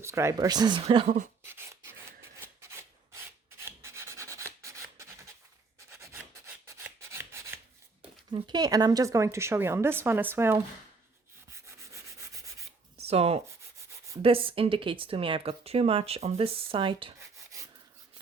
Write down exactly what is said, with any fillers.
subscribers as well. Okay, and I'm just going to show you on this one as well. So this indicates to me I've got too much on this side.